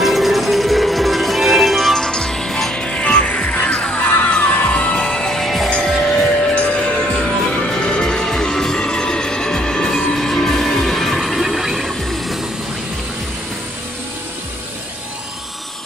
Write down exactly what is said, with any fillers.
(no speech)